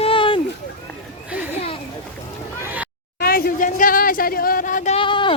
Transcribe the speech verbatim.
Guys, hujan guys, ada olahraga.